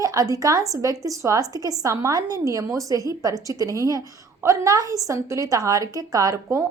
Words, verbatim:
अधिकांश व्यक्ति स्वास्थ्य के सामान्य नियमों से ही परिचित नहीं है और ना ही संतुलित आहार के कारकों